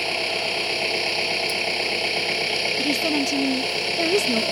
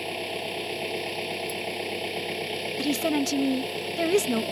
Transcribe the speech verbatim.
Listen, Anthony, there is no